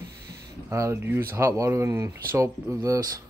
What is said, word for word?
how to use hot water and soap with this.